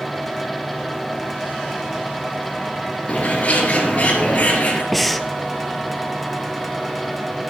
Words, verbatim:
(no speech)